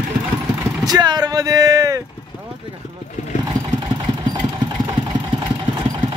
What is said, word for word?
चार मध्ये